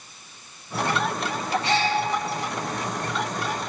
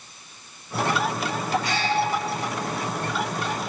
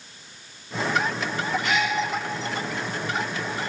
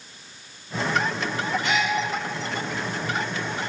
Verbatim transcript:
(no speech)